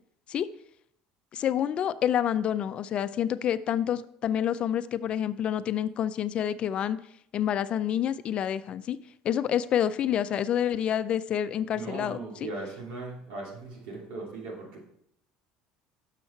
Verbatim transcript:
¿sí? Segundo, el abandono. O sea, siento que tantos, también los hombres que, por ejemplo, no tienen conciencia de que van, embarazan niñas y la dejan, ¿sí? Eso es pedofilia, o sea, eso debería de ser No, encarcelado, no, y a ¿sí? veces no es, a veces ni siquiera es pedofilia, porque